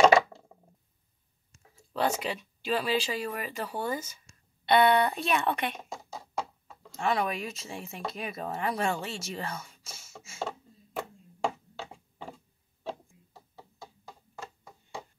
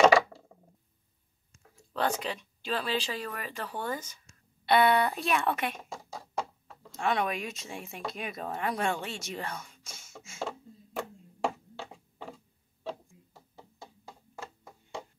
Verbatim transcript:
Well, that's good. Do you want me to show you where the hole is? Uh, yeah, okay. I don't know where you think you're going. I'm gonna lead you out.